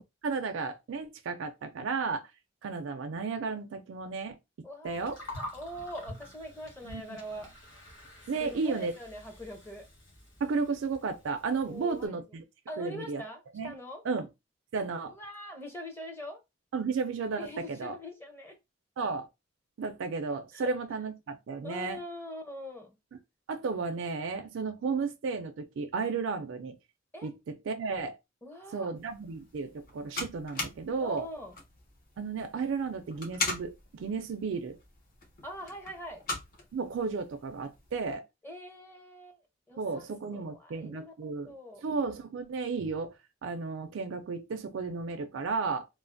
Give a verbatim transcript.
カナダがね近かったから、カナダはナイアガラの滝もね行ったよ。おお、私も行きました、ナイアガラは。ね、いいよね。迫力。迫力すごかった。あのボート乗ってあ、乗りました？下の？うん。下の。うわー、びしょびしょでしょ？あ、びしょびしょだったけど。びしょびしょね。そう。だったけど、それも楽しかったよね。あとはね、そのホームステイの時、アイルランドに行ってて、そう、ダブリンっていうところ、首都なんだけど、あのね、アイルランドってギネスブ、ギネスビールあ、はいはいはい。の工場とかがあって、えー、そう、そこにも見学、そう、そこね、いいよ。あの、見学行ってそこで飲めるから、